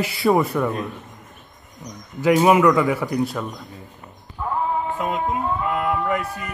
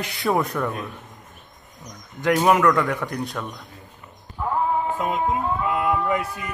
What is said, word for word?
পাঁচশো বছর আগে যাই ইমাম ডোটা দেখাতে ইনশাল্লাহ। আসসালামু আলাইকুম, আমরা এসি